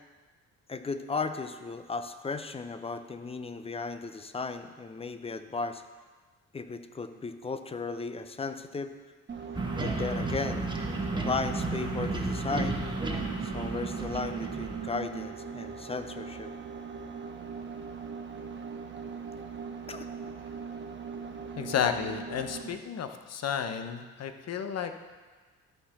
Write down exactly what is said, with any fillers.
A good artist will ask questions about the meaning behind the design and maybe advise if it could be culturally sensitive. But then again, clients pay for the design, so where's the line between guidance and censorship? Exactly. And speaking of design, I feel like